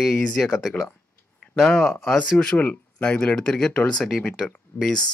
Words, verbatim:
ஈஸியாக கற்றுக்கலாம். நான் ஆஸ் யூஷுவல் நான் இதில் எடுத்திருக்கேன் டுவெல் சென்டிமீட்டர் பேஸ்.